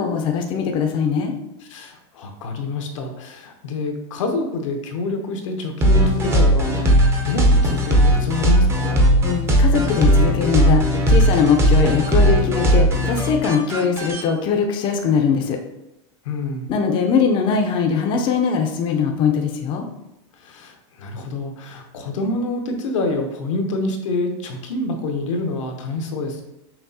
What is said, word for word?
を探してみてくださいね。わかりました。で、家族で協力して貯金を作る場合、どう続ける必要ありますか？家族で続けるなら、小さな目標や役割を決めて達成感を共有すると協力しやすくなるんです。うん、なので無理のない範囲で話し合いながら進めるのがポイントですよ。なるほど。子供のお手伝いをポイントにして貯金箱に入れるのは楽しそうです。